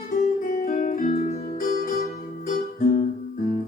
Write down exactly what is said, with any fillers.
(no speech)